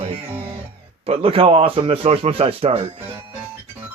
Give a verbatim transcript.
But look how awesome this looks once I start.